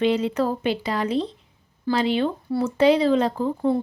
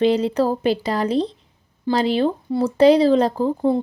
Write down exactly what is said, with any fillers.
వేలితో పెట్టాలి మరియు ముత్తైదువులకు కుంకుమ